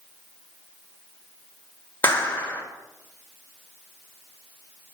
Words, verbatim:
(no speech)